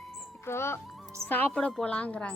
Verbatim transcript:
இப்போ சாப்பிட போலாங்கிறாங்க.